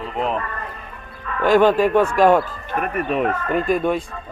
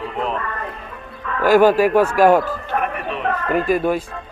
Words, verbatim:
Tudo bom? Oi, Ivan, tem quantos garrotes? trinta e dois. trinta e dois.